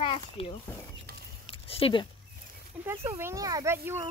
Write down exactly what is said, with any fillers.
ask you. Stupid. In Pennsylvania, I bet you were